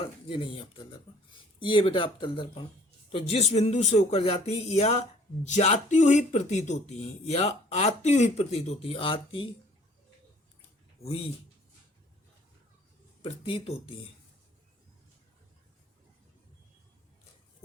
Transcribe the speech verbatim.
ये नहीं है अवतल दर्पण, ये बेटा अवतल दर्पण। तो जिस बिंदु से होकर जाती या जाती हुई प्रतीत होती है या आती हुई प्रतीत होती, आती हुई प्रतीत होती है